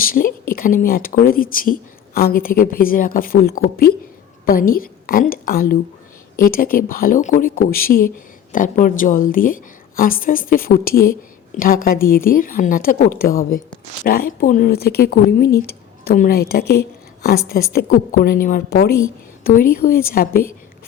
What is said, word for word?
আসলে এখানে আমি অ্যাড করে দিচ্ছি আগে থেকে ভেজে রাখা ফুলকপি, পনির অ্যান্ড আলু। এটাকে ভালো করে কষিয়ে তারপর জল দিয়ে আস্তে আস্তে ফুটিয়ে ঢাকা দিয়ে দিয়ে রান্নাটা করতে হবে। প্রায় পনেরো থেকে কুড়ি মিনিট তোমরা এটাকে আস্তে আস্তে কুক করে নেওয়ার পরেই তৈরি হয়ে যাবে